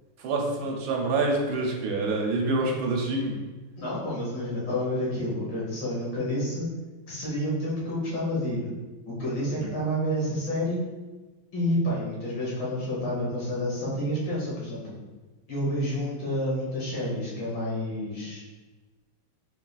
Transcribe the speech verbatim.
Próxima, jamais acredito que era. Ias virar um espadachim. Não, pá, mas imagina, estava a ver aquilo, eu só- eu nunca disse que seria o tempo que eu gostava de ir. O que eu disse é que estava a ver essa série e, pá, e muitas vezes quando a pessoa está a ver uma cena dessas antigas, pensa, por exemplo, eu vejo muita, muitas séries que é mais.